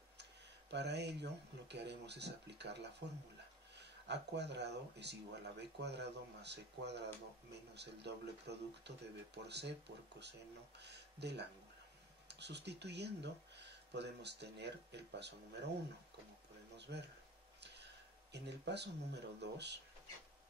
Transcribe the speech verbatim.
Para ello, lo que haremos es aplicar la fórmula. A cuadrado es igual a b cuadrado más c cuadrado menos el doble producto de b por c por coseno del ángulo. Sustituyendo, podemos tener el paso número uno, como podemos verlo. En el paso número dos,